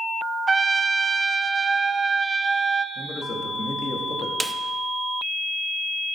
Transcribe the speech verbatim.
Members of the Committee of Public